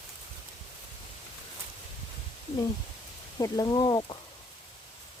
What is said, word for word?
นี่เห็ดละโงก